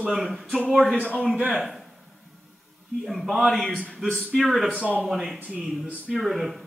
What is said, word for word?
toward his own death. He embodies the spirit of Psalm one eighteen, the spirit of